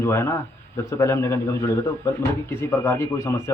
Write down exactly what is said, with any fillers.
जो है ना, जब से पहले हम नगर निगम से जुड़े हुए थे, मतलब कि किसी प्रकार की कोई समस्या